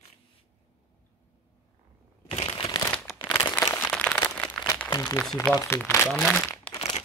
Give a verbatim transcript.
Inclusiv axul cu camera.